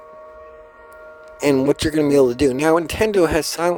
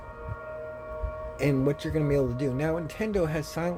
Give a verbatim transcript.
and what you're going to be able to do. Now, Nintendo has